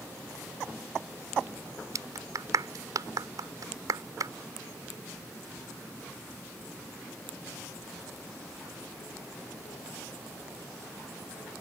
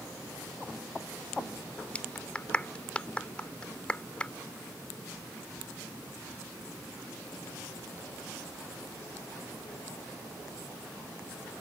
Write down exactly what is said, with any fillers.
(no speech)